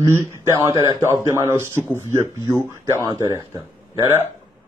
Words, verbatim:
Me, the director of the man of Suku V I P, the director. Get it?